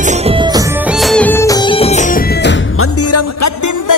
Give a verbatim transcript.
మందిరం కట్టింద